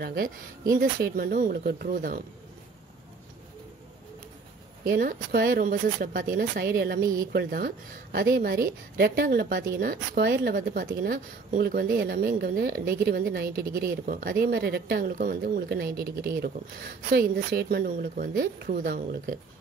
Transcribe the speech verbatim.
இந்த ஸ்டேட்மெண்ட்டும் உங்களுக்கு ட்ரூ தான். ஏன்னா ஸ்கொயர் ரோம்பஸஸில் பார்த்தீங்கன்னா சைடு எல்லாமே ஈக்குவல் தான். அதே மாதிரி ரெக்டாங்கிளில் பார்த்தீங்கன்னா ஸ்கொயரில் வந்து பார்த்தீங்கன்னா உங்களுக்கு வந்து எல்லாமே இங்கே வந்து டிகிரி வந்து நைன்டி டிகிரி இருக்கும். அதே மாதிரி ரெக்டாங்கிளுக்கும் வந்து உங்களுக்கு நைன்டி டிகிரி இருக்கும். ஸோ இந்த ஸ்டேட்மெண்ட் உங்களுக்கு வந்து ட்ரூ தான் உங்களுக்கு.